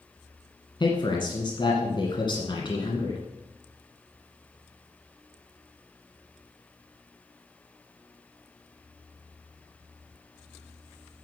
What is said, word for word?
Take, for instance, that of the eclipse of nineteen hundred.